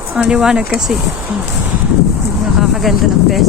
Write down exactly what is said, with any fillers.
Ang liwanag kasi. Nakakaganda ng best.